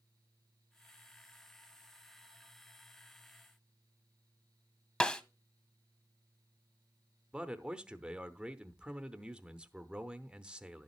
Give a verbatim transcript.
But at Oyster Bay are great and permanent amusements for rowing and sailing.